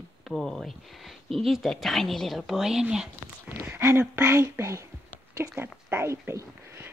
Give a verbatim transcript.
boy. You're just a tiny little boy, aren't you? And a baby. Just a baby.